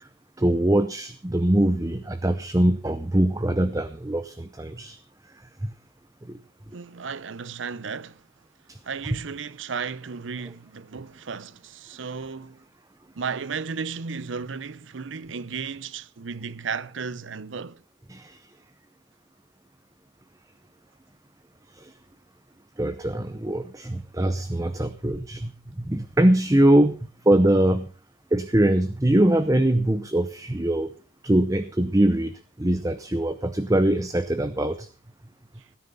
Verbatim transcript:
to watch the movie adaptation of book rather than love sometimes. Mm, I understand that. I usually try to read the book first, so my imagination is already fully engaged with the characters and world. But um, what? That's smart approach. Thank you for the experience. Do you have any books of your to eh, to be read list that you are particularly excited about?